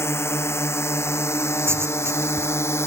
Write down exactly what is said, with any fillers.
(no speech)